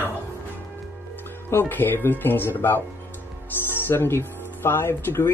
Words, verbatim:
Okay, everything's at about seventy-five degrees.